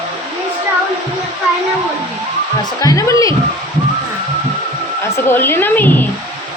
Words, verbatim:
काय नाही बोलली असं काय नाही बोलली असं बोलली ना मी